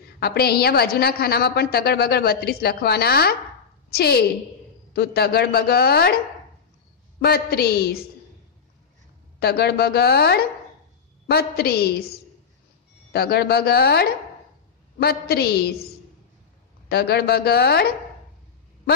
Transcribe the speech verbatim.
આપણે અહીંયા બાજુના ખાનામાં પણ તગડ બગડ બત્રીસ લખવાના છે, તો તગડ બગડ બત્રીસ, તગડ બગડ બત્રીસ, તગડ બગડ બત્રીસ, તગડ બગડ